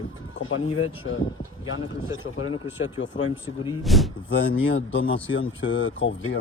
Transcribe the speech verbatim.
Kompanive që janë në kryeqytet, shoferë në kryeqytet, ju ofrojmë siguri dhe një donacion që ka vlerë